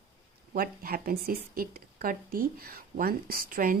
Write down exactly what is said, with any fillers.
what happens is it cut the one strand